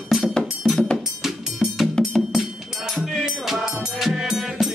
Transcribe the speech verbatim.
(no speech)